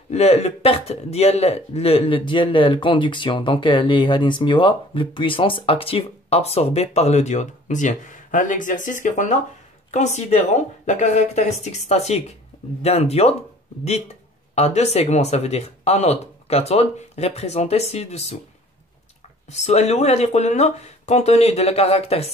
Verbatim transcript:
le perte ديال ديال الكوندكسيون. دونك اللي غادي نسميوها le puissance active absorbée par le diode. مزيان. هذا l'exercice كي قلنا considérons la caractéristique statique d'un diode dite à deux segments, ça veut dire anode cathode, représentée ci-dessous. السؤال الأول غادي يقول لنا compte tenu de la caractéristique